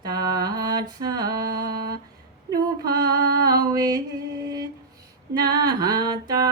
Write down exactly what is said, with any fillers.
ตัสสะนุภาเวนะหะตา